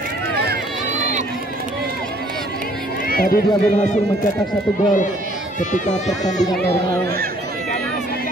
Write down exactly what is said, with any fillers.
Tadi dia berhasil mencetak satu gol ketika pertandingan normal